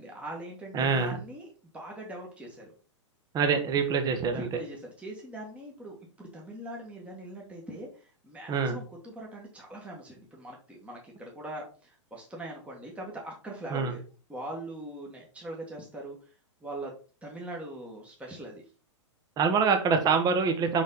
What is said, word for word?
ఆళ్ళేంటంటే ఆ! దాన్ని బాగా డెవలప్ చేశారు. అదే రీప్లేస్ జేశారంతే. రీప్లే చేశారు. చేసి దాన్ని ఇప్పుడు, ఇప్పుడు తమిళనాడు మీరు గాని ఎళ్ళినట్టయితే మాక్సిమం ఆ! కొత్తు పరోటా అంటే చాలా ఫేమస్ అండి. ఇప్పుడు మనకి తి మనకిక్కడ కూడా వస్తున్నాయనుకోండి. కాపోతే అక్కడ ఫ్లేవర్ ఆ! వేరు. వాళ్ళు నేచురల్‌గా చేస్తారు. వాళ్ళ తమిళనాడు స్పెషల్ అది. నార్మల్‌గా అక్కడ సాంబారు, ఇడ్లీ సాం